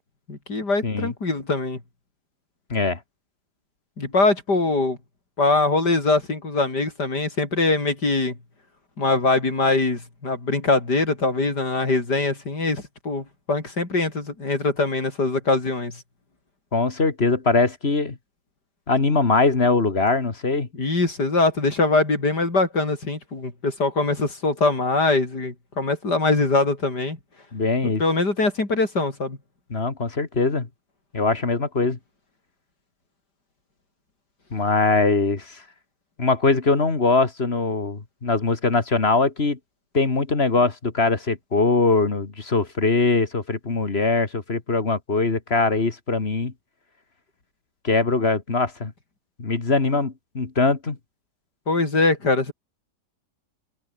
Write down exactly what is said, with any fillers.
E que vai Sim. tranquilo também. É. E pra, tipo, pra rolezar assim com os amigos também, sempre é meio que uma vibe mais na brincadeira, talvez, na, na resenha, assim, é isso. Tipo, funk sempre entra, entra também nessas ocasiões. Com certeza, parece que anima mais, né, o lugar, não sei. Isso, exato, deixa a vibe bem mais bacana, assim, tipo, o pessoal começa a se soltar mais e começa a dar mais risada também. Bem Pelo isso. menos eu tenho essa impressão, sabe? Não, com certeza. Eu acho a mesma coisa. Mas uma coisa que eu não gosto no, nas músicas nacional é que tem muito negócio do cara ser corno, de sofrer, sofrer por mulher, sofrer por alguma coisa. Cara, isso pra mim quebra o galho. Nossa, me desanima um tanto. Pois é, cara,